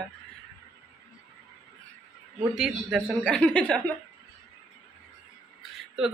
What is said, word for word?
मूर्ति दर्शन करने जाना।